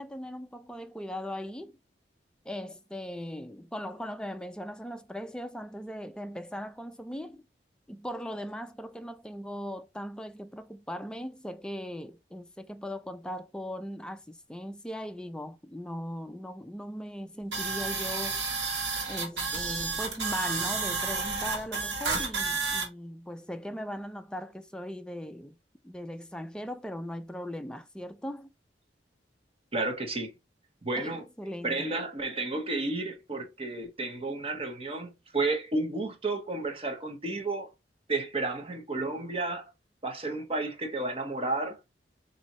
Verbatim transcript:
tener un poco de cuidado ahí, este, con lo, con lo que me mencionas en los precios antes de, de empezar a consumir. Y por lo demás, creo que no tengo tanto de qué preocuparme. Sé que, eh, sé que puedo contar con asistencia y digo, no, no, no me sentiría yo este, pues mal, ¿no? De preguntar a lo mejor y, y, pues sé que me van a notar que soy de, del extranjero, pero no hay problema, ¿cierto? Claro que sí. Bueno, Excelente. Brenda, me tengo que ir porque tengo una reunión. Fue un gusto conversar contigo. Te esperamos en Colombia. Va a ser un país que te va a enamorar.